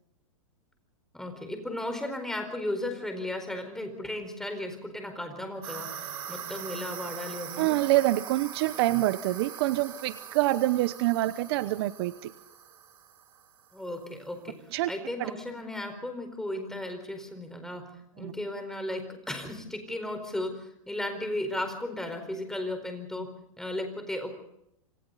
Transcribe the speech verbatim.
Okay. ఇప్పుడు notion అనే app user ఫ్రెండ్లీయా? సడెన్‌గా ఇప్పుడే ఇన్‌స్టాల్ చేసుకుంటే నాకర్థమవుతదా? మొత్తం ఎలా వాడాలి ఆ! అనేది? లేదండి. కొంచెం టైం పడతది. కొంచెం క్విక్‌గా అర్థం చేసుకునే వాళ్ళకైతే అర్థమైపోయిద్ది. ఓకే. ఓకే. కొంచెం అయితే టైం పడతది. నోషన్ అనే యాప్ మీకు ఇంత హెల్ప్ చేస్తుంది కదా! హ్మ్. ఇంకేమైనా లైక్ స్టిక్కీ నోట్స్ ఇలాంటివి రాసుకుంటారా ఫిజికల్‌గా పెన్‌తో ఆహ్, లేకపోతే ఒక్